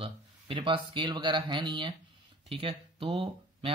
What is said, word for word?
मेरे पास स्केल वगैरह है नहीं है, ठीक है। तो मैं